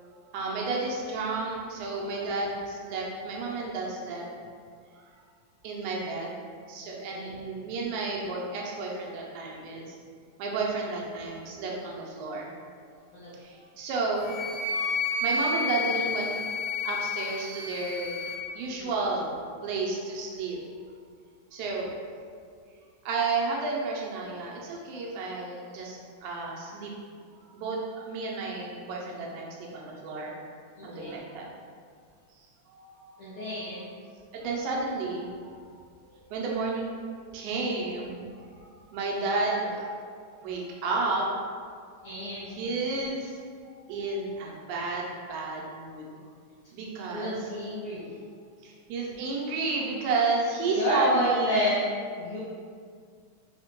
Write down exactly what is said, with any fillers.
Uh, my dad is drunk, so my dad slept. My mom and dad slept in my bed. So and me and my boy, ex-boyfriend that time is my boyfriend that time slept on the floor. So my mom and dad didn't went upstairs to their usual place to sleep. So I have the impression now, yeah, it's okay if I just uh, sleep. Both me and my boyfriend that time sleep on the floor, something Okay. like that. And then, But then suddenly, when the morning came, my dad wake up and he's in a bad, bad mood because was angry. he's angry because he You saw are the me. one that you